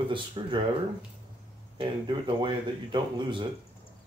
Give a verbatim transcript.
with a screwdriver and do it in a way that you don't lose it.